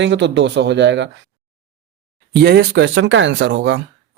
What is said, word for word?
तो दो सौ हो जाएगा। यही इस क्वेश्चन का आंसर होगा।